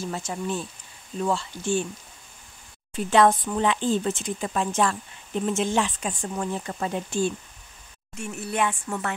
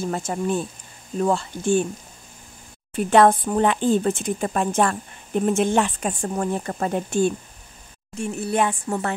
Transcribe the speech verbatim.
macam ni. Luah Din. Firdaus mulai bercerita panjang. Dia menjelaskan semuanya kepada Din. Din Ilyas memandang